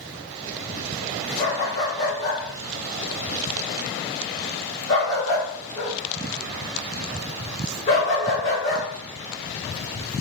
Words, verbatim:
(no speech)